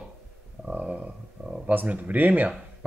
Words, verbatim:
возьмет время